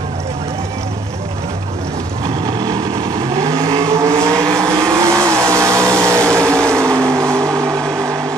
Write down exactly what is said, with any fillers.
(no speech)